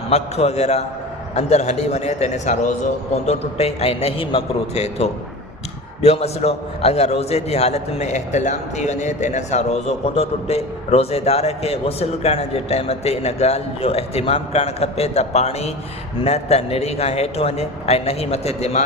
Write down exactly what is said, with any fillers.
मख वग़ैरह अंदर हली वञे त इन सां रोज़ो कोंदो टुटे ऐं न ई मकरू थिए थो। ॿियो मसइलो, अगरि रोज़े जी हालत में इख़्तिलाम थी वञे त इन सां रोज़ो कोंदो टुटे। रोज़ेदार खे गुस्ल करण जे टाइम ते इन ॻाल्हि जो एहतिमाम करणु खपे त पाणी न त निड़ी खां हेठि वञे ऐं न ई मथे दिमाग़